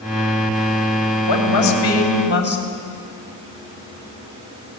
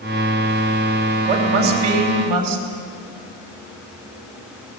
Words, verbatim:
What must be, must.